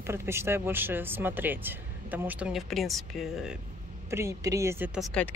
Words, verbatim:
предпочитаю больше смотреть, потому что мне, в принципе, при переезде таскать